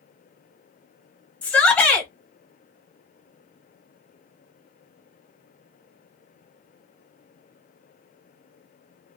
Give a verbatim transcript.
Stop it!